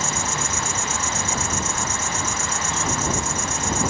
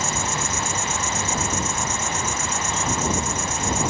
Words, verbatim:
(no speech)